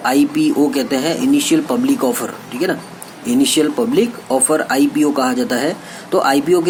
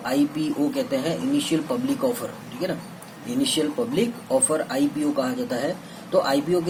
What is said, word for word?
IPO कहते हैं, initial public offer, ठीक है ना, इनिशियल पब्लिक ऑफर आईपीओ कहा जाता है। तो आईपीओ के